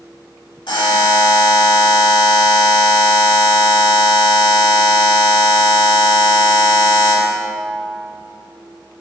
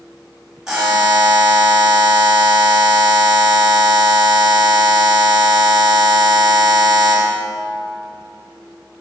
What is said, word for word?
(no speech)